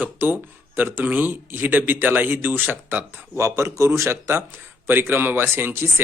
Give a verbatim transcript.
शकतो, तर तुम्ही ही डब्बी त्यालाही देऊ शकतात, वापर करू शकता परिक्रमावासियांची सेवा